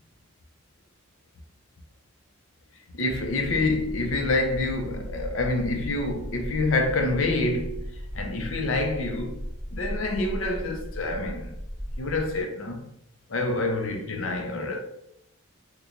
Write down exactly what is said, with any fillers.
if if he if he liked you, I mean, if you if you had conveyed, and if he liked you, then uh, he would have just, I mean, he would have said no. Why, why would he deny or